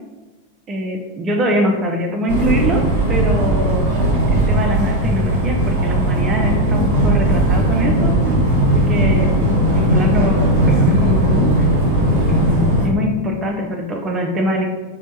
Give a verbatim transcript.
Eh, yo todavía no sabría cómo incluirlo, pero el tema de las nuevas tecnologías, porque la humanidad está un poco retrasada con eso, así que hablando con personas como tú, es muy importante, sobre todo con el tema del